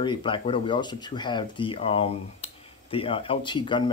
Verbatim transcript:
Black Widow. We also too have the um, the uh, L T Gunman